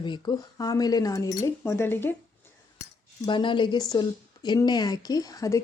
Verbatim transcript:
ಬೇಕು. ಆಮೇಲೆ ನಾನಿಲ್ಲಿ ಮೊದಲಿಗೆ ಬಾಣಲೆಗೆ ಸ್ವಲ್ಪ ಎಣ್ಣೆ ಹಾಕಿ ಅದಕ್ಕೆ